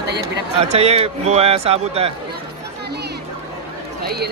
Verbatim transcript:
अच्छा ये वो है साबुत है।